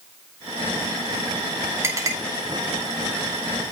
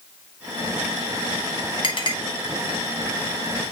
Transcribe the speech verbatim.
(no speech)